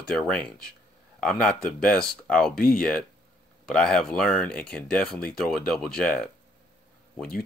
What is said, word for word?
their range. I'm not the best I'll be yet, but I have learned and can definitely throw a double jab. When you